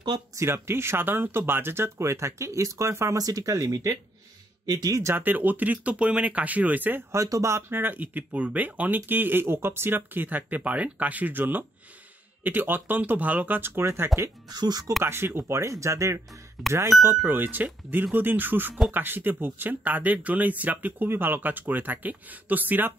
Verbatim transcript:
কফ সিরাপটি সাধারণত বাজারজাত করে থাকে স্কয়ার ফার্মাসিউটিক্যাল লিমিটেড। এটি যাদের অতিরিক্ত পরিমাণে কাশি রয়েছে, হয়তোবা আপনারা ইতিপূর্বে অনেকেই এই ওকফ সিরাপ খেয়ে থাকতে পারেন কাশির জন্য। এটি অত্যন্ত ভালো কাজ করে থাকে শুষ্ক কাশির উপরে। যাদের ড্রাই কফ রয়েছে, দীর্ঘদিন শুষ্ক কাশিতে ভুগছেন, তাদের জন্য এই সিরাপটি খুবই ভালো কাজ করে থাকে। তো সিরাপ